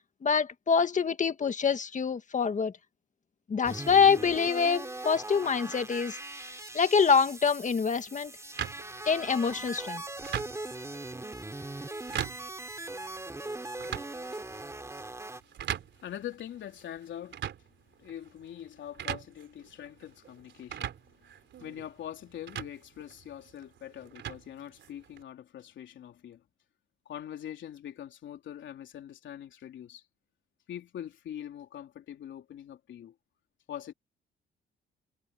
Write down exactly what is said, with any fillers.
but positivity pushes you forward. That's why I believe a positive mindset is like a long term investment in emotional strength. Another thing that stands out eh, to me is how positivity strengthens communication. When you're positive, you express yourself better because you're not speaking out of frustration or fear. Conversations become smoother and misunderstandings reduce. People feel more comfortable opening up to you. Positive